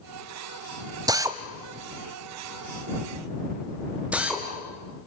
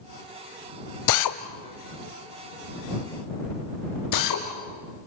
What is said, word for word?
(no speech)